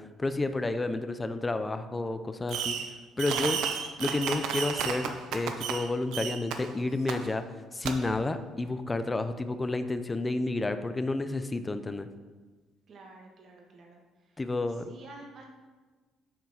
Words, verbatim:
pero si de por ahí obviamente me sale un trabajo o cosas así. Pero yo lo que no quiero hacer es tipo voluntariamente irme allá sin nada y buscar trabajo tipo con la intención de inmigrar porque no necesito, ¿entendés? Claro, claro, claro. Tipo, Sí, además.